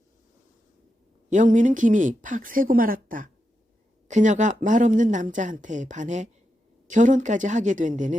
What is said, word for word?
영미는 김이 팍 새고 말았다. 그녀가 말없는 남자한테 반해 결혼까지 하게 된 데는